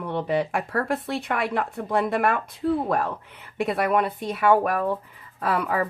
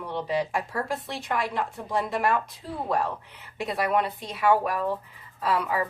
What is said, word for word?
a little bit. I purposely tried not to blend them out too well because I want to see how well um, our